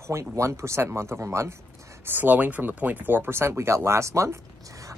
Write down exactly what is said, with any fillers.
zero point one percent month over month, slowing from the zero point four percent we got last month.